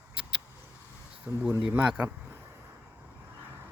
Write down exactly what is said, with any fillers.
สมบูรณ์ดีมากครับ